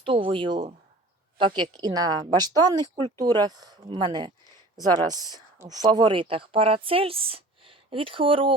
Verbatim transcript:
використовую, так як і на баштанних культурах, в мене зараз в фаворитах Парацельс від хвороб.